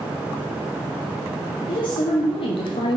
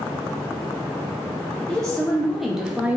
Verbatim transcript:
It is so annoying to find